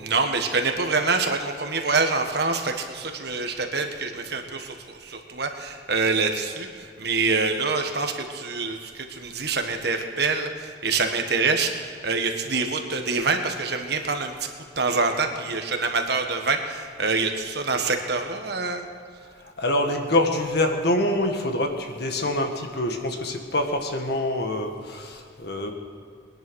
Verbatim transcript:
Non, mais je ne connais pas vraiment. Ça va être mon premier voyage en France, fait que c'est pour ça que je, me, je t'appelle et que je me fais un peu sur, sur toi euh, là-dessus. Mais euh, là, je pense que tu, ce que tu me dis, ça m'interpelle et ça m'intéresse. Euh, y a-t-il des routes des vins? Parce que j'aime bien prendre un petit coup de temps en temps, puis je suis un amateur de vin. Euh, y a-t-il ça dans ce secteur-là? Euh... Alors, les gorges du Verdon, il faudra que tu descendes un petit peu. Je pense que c'est pas forcément... Euh, euh,